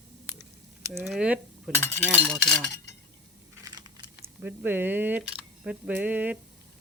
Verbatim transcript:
เบิดผลงานบ่พี่น้องเบิดเบิดเบิดเบิด